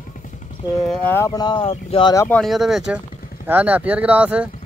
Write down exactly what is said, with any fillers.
ਤੇ ਇਹ ਆਪਣਾ ਜਾ ਰਿਹਾ ਪਾਣੀ ਉਹਦੇ ਵਿੱਚ। ਇਹ ਨੈਪੀਅਰ ਗਰਾਸ